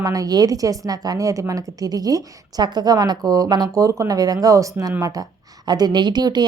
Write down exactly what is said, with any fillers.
మనం ఏది చేసినా కానీ అది మనకి తిరిగి చక్కగా మనకు మనం కోరుకున్న విధంగా వస్తుందన్నమాట. అది నెగిటివిటీ